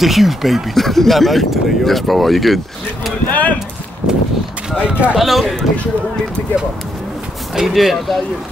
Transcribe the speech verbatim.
The Hughes, baby. Lamb, how you today? Yes, right? Brother, you good? Hello. Make sure they're all in together. How you doing?